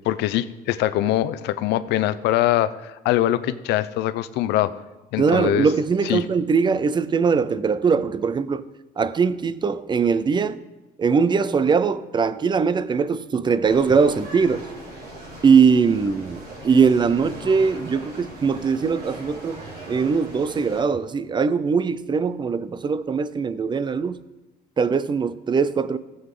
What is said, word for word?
porque sí, está como, está como apenas para algo a lo que ya estás acostumbrado. Claro, lo que Entonces, sí me causa sí, intriga es el tema de la temperatura, porque por ejemplo, aquí en Quito, en el día, en un día soleado, tranquilamente te metes tus treinta y dos grados centígrados. Y, y en la noche, yo creo que, es, como te decía hace un otro, en unos doce grados, así, algo muy extremo como lo que pasó el otro mes que me endeudé en la luz, tal vez unos tres cuatro.